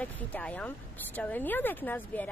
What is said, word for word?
Kwitają, pszczoły miodek nazbierają.